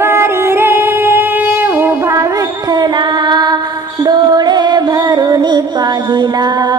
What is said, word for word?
वारी रे उभा विठ्ठला, डोळे भरून पाहिला